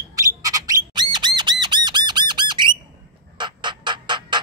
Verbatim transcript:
(no speech)